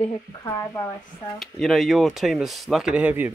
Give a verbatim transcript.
Cry by myself. You know, your team is lucky to have you.